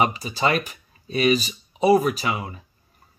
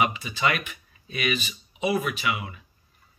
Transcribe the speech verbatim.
Up the type is overtone.